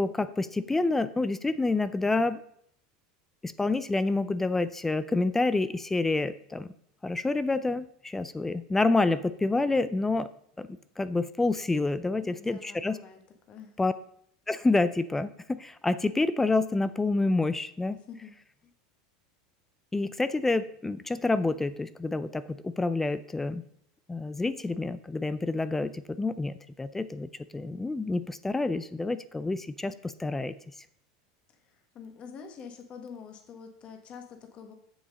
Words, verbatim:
То как постепенно, ну, действительно, иногда исполнители, они могут давать, э, комментарии из серии там: "Хорошо, ребята, щас вы нормально подпевали, но, э, как бы вполсилы. Давайте в следующий Да, раз бывает такое. по" Да, типа: "А теперь, пожалуйста, на полную мощь", да. И, кстати, это, м, часто работает. То есть когда вот так вот управляют, э, э, зрителями, когда им предлагают, типа: "Ну, нет, ребята, это вы чё-то, ну, не постарались, давайте-ка вы сейчас постараетесь". М, ну, знаешь, я ещё подумала, что вот, э, часто такое быв